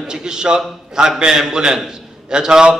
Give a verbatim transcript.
চিকিৎসক থাকবে অ্যাম্বুলেন্স। এছাড়াও